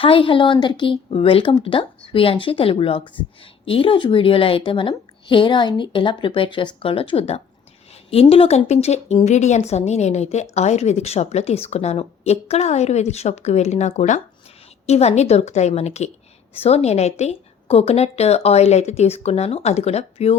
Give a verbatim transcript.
Hi hello అందరికీ welcome to the Shreyanshi Telugu vlogs. ఈరోజు వీడియోలో అయితే మనం హెయిర్ ఆయిల్ని ఎలా ప్రిపేర్ చేసుకోవాలో చూద్దాం. ఇందులో కనిపించే ఇంగ్రీడియంట్స్ అన్నీ నేనైతే ఆయుర్వేదిక్ షాప్లో తీసుకున్నాను. ఎక్కడ ఆయుర్వేదిక్ షాప్కి వెళ్ళినా కూడా ఇవన్నీ దొరుకుతాయి మనకి. సో నేనైతే కోకోనట్ ఆయిల్ అయితే తీసుకున్నాను, అది కూడా ప్యూర్